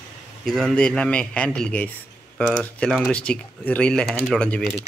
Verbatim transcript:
இது வந்து எல்லாமே ஹேண்டில் கைஸ். இப்போ சிலவங்களுக்கு ஸ்டிக் ரீலில் ஹேண்டில் உடஞ்சி போயிருக்கு.